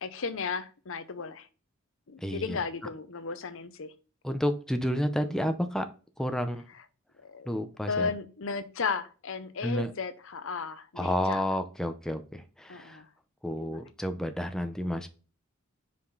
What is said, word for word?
action ya. Nah itu boleh. Jadi Iya, nggak gitu, Kak. nggak bosanin sih. Untuk judulnya tadi apa, Kak? Kurang lupa saya. Uh, Necha, N E Z H A. Oh, oke oke oke. Aku coba dah nanti Mas